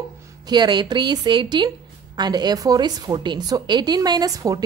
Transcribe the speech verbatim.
Here A three is eighteen and A four is fourteen. So eighteen minus fourteen